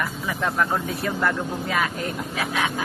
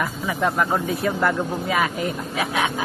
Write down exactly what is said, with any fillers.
Nagpapakondisyon bago bumiyahe.